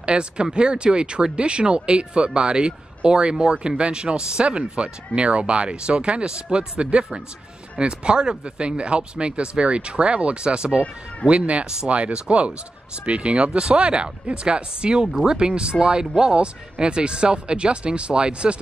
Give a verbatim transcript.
as compared to a traditional eight foot body or a more conventional seven foot narrow body. So it kind of splits the difference. And it's part of the thing that helps make this very travel accessible when that slide is closed. Speaking of the slide out, it's got seal gripping slide walls, and it's a self-adjusting slide system.